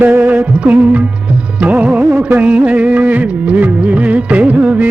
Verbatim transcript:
മോഹങ്ങൾ തെരുവി